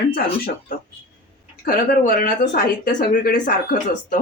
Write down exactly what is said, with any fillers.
चालू शकतं. खरं तर वरणाचं साहित्य सगळीकडे सारखंच असतं.